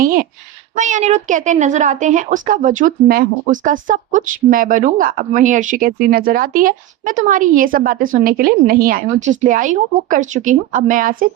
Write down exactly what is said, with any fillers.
नहीं है। वहीं अनिरुद्ध कहते नजर आते हैं उसका वजूद मैं हूँ, उसका सब कुछ मैं बनूंगा। अब वहीं अर्शी कहती नजर आती है मैं तुम्हारी ये सब बातें सुनने के लिए नहीं आई हूँ, जिस लिए आई हूँ वो कर चुकी हूँ, अब मैं यहाँ से